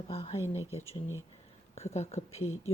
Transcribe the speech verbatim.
봐 하인에게 주니 그가 급히